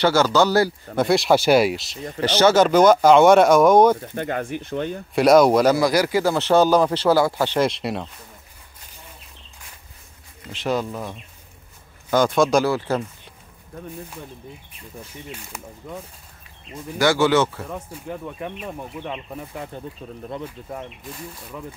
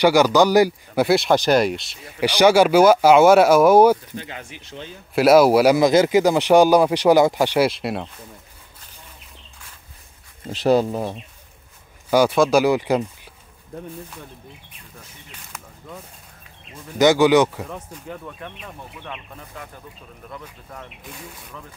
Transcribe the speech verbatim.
شجر ضلل مفيش حشايش، الشجر بيوقع ورقه اهوت، محتاج عزيق شويه في الاول، اما غير كده ما شاء الله مفيش ولا عود حشايش هنا ما شاء الله. اه اتفضل قول كمل. ده بالنسبه للايه لترتيب الاشجار، وبالنسبه ده جلوكا دراسه الجدوى كامله موجوده على القناه بتاعتي يا دكتور، الرابط بتاع الفيديو الرابط